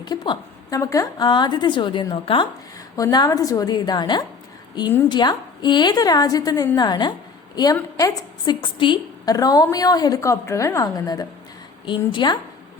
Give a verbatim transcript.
ക്ക് പോവാം. നമുക്ക് ആദ്യത്തെ ചോദ്യം നോക്കാം. ഒന്നാമത്തെ ചോദ്യം ഇതാണ്. ഇന്ത്യ ഏത് രാജ്യത്ത് നിന്നാണ് എം എച്ച് സിക്സ്റ്റി റോമിയോ ഹെലികോപ്റ്ററുകൾ വാങ്ങുന്നത്? ഇന്ത്യ